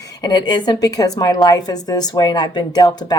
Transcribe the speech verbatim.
And it isn't because my life is this way and I've been dealt a bad